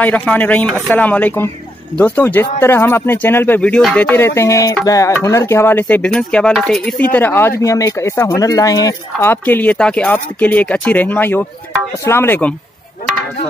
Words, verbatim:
बिस्मिल्लाहिर्रहमानिर्रहीम। अस्सलाम वालेकुम दोस्तों, जिस तरह हम अपने चैनल पर वीडियोस देते रहते हैं हुनर के हवाले से, बिजनेस के हवाले से, इसी तरह आज भी हम एक ऐसा हुनर लाए हैं आपके लिए ताकि आपके लिए एक अच्छी रहनुमाई हो। अस्सलाम वालेकुम।